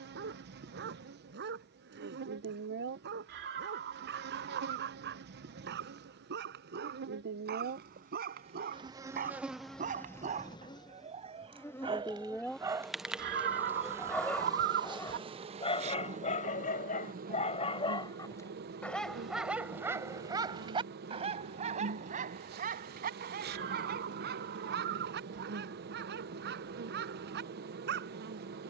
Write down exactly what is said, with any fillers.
Something real. Something real. Something real.